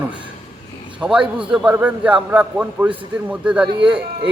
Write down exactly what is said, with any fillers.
সবাই বুঝতে পারবেন যে আমরা কোন পরিস্থিতির মধ্যে দাঁড়িয়ে এই